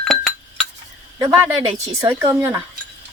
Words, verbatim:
Đứa bát đây để chị xới cơm cho nào.